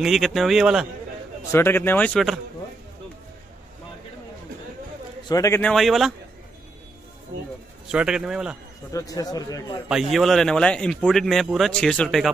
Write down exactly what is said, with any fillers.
ये कितने में ये वाला स्वेटर कितने में भाई? स्वेटर स्वेटर कितने में भाई? ये वाला स्वेटर कितने में वाला? छह सौ रुपए का। ये वाला रहने वाला है इम्पोर्टेड में है पूरा छह सौ रुपए का